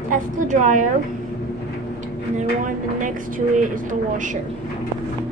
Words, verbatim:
That's the dryer. And then one next to it is the washer.